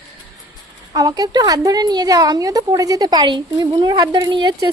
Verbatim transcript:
আমাকে একটু হাত ধরে নিয়ে যাও, আমিও তো পড়ে যেতে পারি। তুমি বুনুর হাত ধরে নিয়ে যাচ্ছ